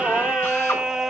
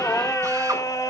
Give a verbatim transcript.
(no speech)